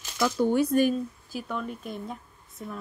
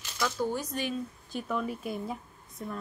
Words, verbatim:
có túi zinc chitol đi kèm nhá.